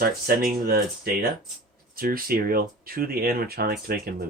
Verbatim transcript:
start sending the data through serial to the animatronic to make a move.